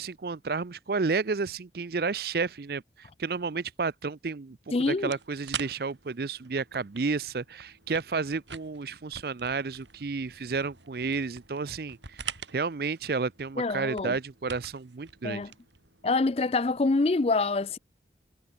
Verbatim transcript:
se encontrarmos colegas assim, quem dirá chefes, né? Porque normalmente patrão tem um pouco Sim. daquela coisa de deixar o poder subir a cabeça, quer fazer com os funcionários o que fizeram com eles. Então, assim, realmente ela tem uma Não, caridade, um coração muito grande. É. Ela me tratava como uma igual, assim.